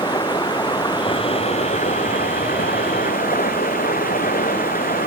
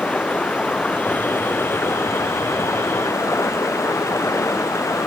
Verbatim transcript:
(no speech)